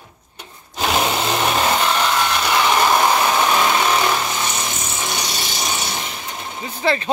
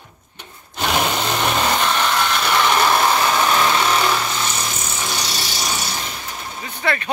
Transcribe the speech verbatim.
This is like